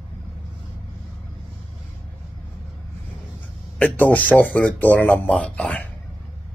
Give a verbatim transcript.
cidda uu soo xuli doonana ma aqaan.